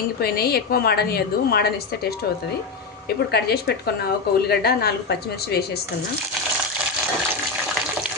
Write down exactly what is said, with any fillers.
ఇంగిపోయినాయి, ఎక్కువ మాడనియద్దు, మాడనిస్తే టేస్ట్ అవుతుంది. ఇప్పుడు కట్ చేసి పెట్టుకున్న ఒక ఉల్లిగడ్డ, నాలుగు పచ్చిమిర్చి వేసేస్తున్నా.